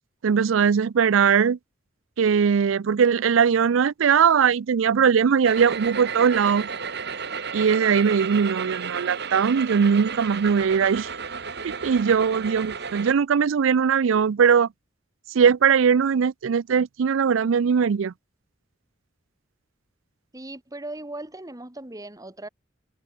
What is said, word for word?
Se empezó a desesperar que, porque el, el avión no despegaba y tenía problemas y había humo por todos lados. Y desde ahí me dijo mi novio, no, Latam, yo nunca más me voy a ir ahí. Y yo, Dios mío, yo nunca me subí en un avión, pero si es para irnos en este, en este destino, la verdad me animaría. Sí, pero igual tenemos también otra.